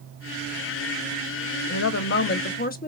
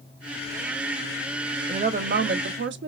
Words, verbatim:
In another moment, the horseman